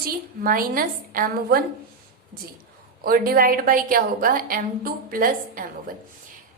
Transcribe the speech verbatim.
जी minus M one जी और divide by क्या होगा M two plus M one.